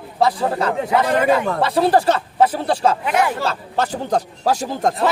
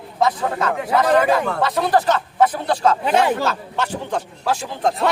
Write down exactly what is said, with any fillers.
পাঁচশো টাকা পাঁচশো পঞ্চাশ টাকা পাঁচশো পঞ্চাশ টাকা পাঁচশো পঞ্চাশ পাঁচশো পঞ্চাশ